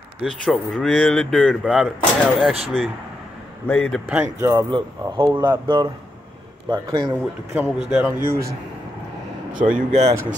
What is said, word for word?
This truck was really dirty, but I have actually made the paint job look a whole lot better by cleaning with the chemicals that I'm using. So you guys can